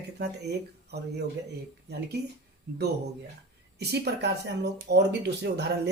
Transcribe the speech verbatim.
कितना था एक, और ये हो गया एक, यानी कि दो हो गया। इसी प्रकार से हम लोग और भी दूसरे उदाहरण ले